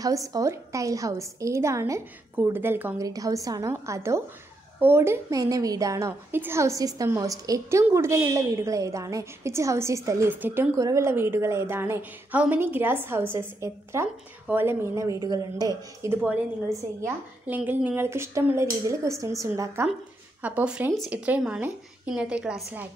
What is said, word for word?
House or tile house, ഏതാണ് കൂടുതൽ? Concrete house ആണോ അതോ ഓട് മേഞ്ഞ വീടാണോ? Which house is the most? ഏറ്റവും കൂടുതലുള്ള വീടുകൾ ഏതാണ്? Which house is the least? ഏറ്റവും കുറവുള്ള വീടുകൾ ഏതാണ്? How many grass houses? എത്ര ഓല മേഞ്ഞ വീടുകളുണ്ട്? ഇതുപോലെ നിങ്ങൾ ചെയ്യുക, അല്ലെങ്കിൽ നിങ്ങൾക്ക് ഇഷ്ടമുള്ള രീതിയിൽ ക്വസ്റ്റ്യൻസ് ഉണ്ടാക്കാം. അപ്പോൾ ഫ്രണ്ട്സ്, ഇത്രയുമാണ് ഇന്നത്തെ ക്ലാസ്സിലായി.